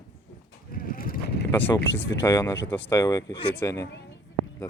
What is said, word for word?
Chyba są przyzwyczajone, że dostają jakieś jedzenie.